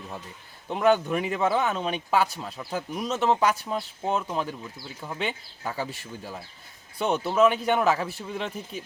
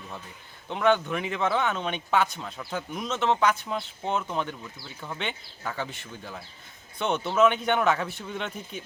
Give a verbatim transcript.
হবে। তোমরা ধরে নিতে পারো আনুমানিক পাঁচ মাস অর্থাৎ ন্যূনতম পাঁচ মাস পর তোমাদের ভর্তি পরীক্ষা হবে ঢাকা বিশ্ববিদ্যালয়। সো তোমরা অনেকেই জানো ঢাকা বিশ্ববিদ্যালয় থেকে